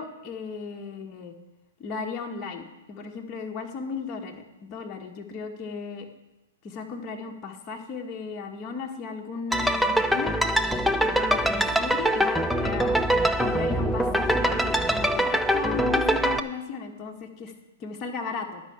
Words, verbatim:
eh, lo haría online. Y por ejemplo, igual son mil dólares, dólares. Yo creo que quizás compraría un pasaje de avión hacia algún... compraría un pasaje de entonces que, que me salga barato.